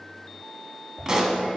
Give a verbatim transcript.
(no speech)